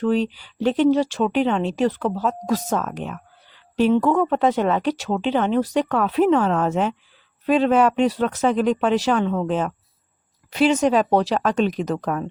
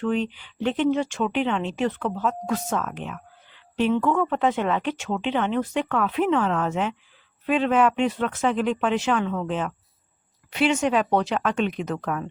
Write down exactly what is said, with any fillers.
हुई, लेकिन जो छोटी रानी थी उसको बहुत गुस्सा आ गया। पिंकू को पता चला कि छोटी रानी उससे काफ़ी नाराज़ है। फिर वह अपनी सुरक्षा के लिए परेशान हो गया। फिर से वह पहुंचा अक्ल की दुकान।